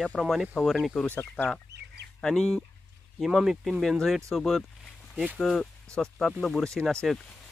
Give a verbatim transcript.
याप्रमाणे फवारणी करू शकता। आणि इमामेक्टिन बेंझोएट सोबत एक स्वस्तातलं बुरशीनाशक